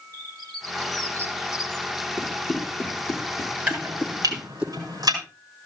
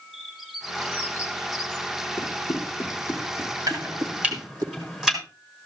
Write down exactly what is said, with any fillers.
(no speech)